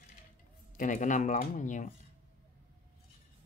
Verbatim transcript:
Cái này có năm lóng anh em ạ.